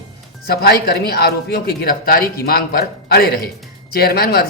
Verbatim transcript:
सफाई कर्मी आरोपियों की गिरफ्तारी की मांग पर अड़े रहे। चेयरमैन व